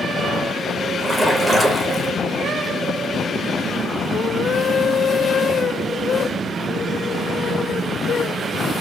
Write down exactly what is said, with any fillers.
(no speech)